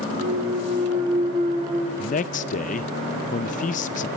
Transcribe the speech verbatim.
Next day, when feasts